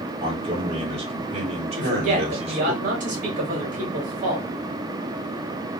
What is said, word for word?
Montgomery and his companion turned. Yeah, as he yeah, not to speak of other people's fault.